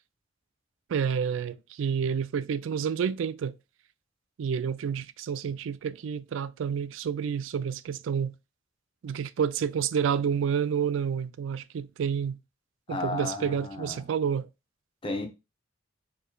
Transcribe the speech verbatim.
é, que ele foi feito nos anos oitenta. E ele é um filme de ficção científica que trata meio que sobre, sobre essa questão do que, que pode ser considerado humano ou não. Então, acho que tem um pouco dessa pegada que você Ah, falou. tem.